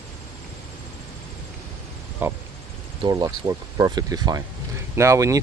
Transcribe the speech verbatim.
Up. Door locks work perfectly fine. Now we need